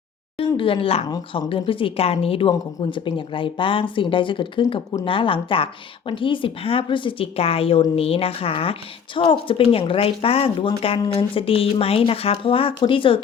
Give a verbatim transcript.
ครึ่งเดือนหลังของเดือนพฤศจิกายนนี้ดวงของคุณจะเป็นอย่างไรบ้างสิ่งใดจะเกิดขึ้นกับคุณนะหลังจากวันที่สิบห้าพฤศจิกายนนี้นะคะโชคจะเป็นอย่างไรบ้างดวงการเงินจะดีไหมนะคะเพราะว่าคนที่เจอ